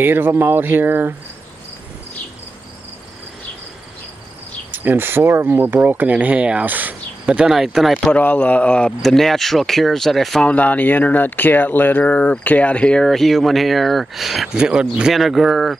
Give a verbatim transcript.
Eight of them out here. And four of them were broken in half. But then I then I put all the uh, the natural cures that I found on the internet: cat litter, cat hair, human hair, vi vinegar,